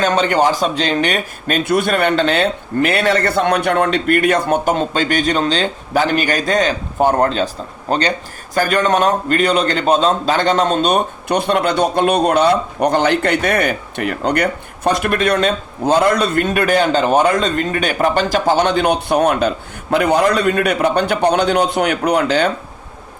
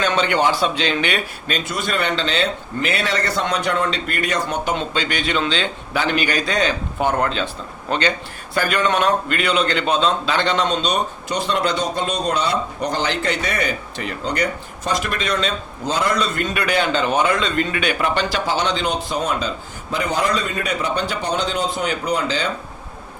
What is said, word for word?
నెంబర్కి వాట్సాప్ చేయండి. నేను చూసిన వెంటనే మే నెలకి సంబంధించినటువంటి పీడిఎఫ్ మొత్తం ముప్పై పేజీలు ఉంది, దాన్ని మీకైతే ఫార్వర్డ్ చేస్తాను. ఓకే సరే చూడండి, మనం వీడియోలోకి వెళ్ళిపోదాం. దానికన్నా ముందు చూస్తున్న ప్రతి ఒక్కళ్ళు కూడా ఒక లైక్ అయితే చెయ్యండి. ఓకే ఫస్ట్ బిట్ చూడండి, వరల్డ్ విండ్ డే అంటారు. వరల్డ్ విండ్ డే ప్రపంచ పవన దినోత్సవం అంటారు. మరి వరల్డ్ విండ్ డే ప్రపంచ పవన దినోత్సవం ఎప్పుడు అంటే